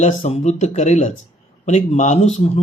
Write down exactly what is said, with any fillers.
समृद्ध करेलच, पण एक माणूस म्हणून